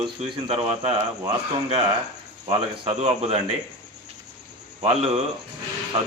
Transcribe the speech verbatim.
చూసిన తర్వాత వాస్తవంగా వాళ్ళకి చదువు అవ్వదండి. వాళ్ళు